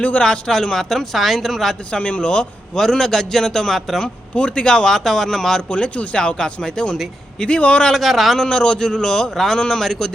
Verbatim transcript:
తెలుగు రాష్ట్రాలు మాత్రం సాయంత్రం రాత్రి సమయంలో వరుణ గర్జనతో మాత్రం పూర్తిగా వాతావరణ మార్పుల్ని చూసే అవకాశం అయితే ఉంది. ఇది ఓవరాల్గా రానున్న రోజుల్లో రానున్న మరికొద్ది